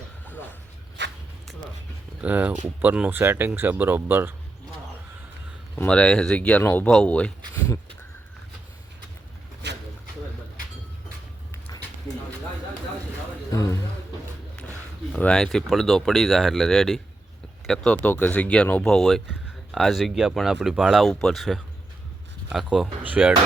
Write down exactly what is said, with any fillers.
ઉપરનું સેટિંગ છે બરોબર. અમારે જગ્યાનો અભાવ હોય હવે અહીંથી પડદો પડી જાય એટલે રેડી. કહેતો હતો કે જગ્યાનો અભાવ હોય. આ જગ્યા પણ આપણી ભાડા ઉપર છે, આખો શેડ.